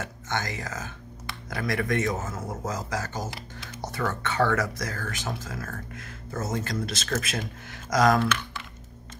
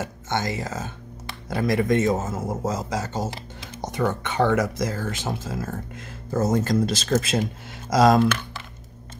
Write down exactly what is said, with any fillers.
I uh, that I made a video on a little while back. I'll I'll throw a card up there or something, or throw a link in the description. Um,